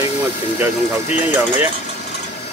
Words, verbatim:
咁啊程序同頭先一樣嘅啫。